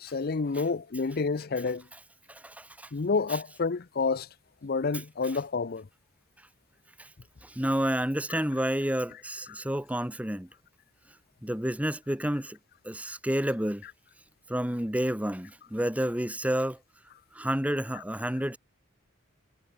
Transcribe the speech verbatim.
selling no maintenance headache, no upfront cost burden on the farmer. Now I understand why you're s- so confident. The business becomes scalable from day one, whether we serve one hundred, one hundred